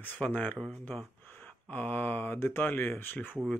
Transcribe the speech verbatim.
з фанерою. Да. А деталі шліфують